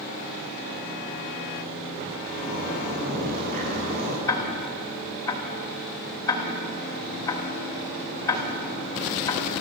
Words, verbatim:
(no speech)